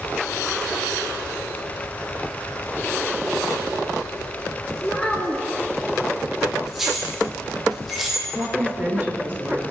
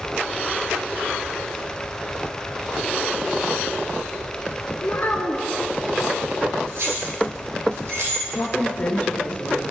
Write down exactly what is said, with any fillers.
Talking bench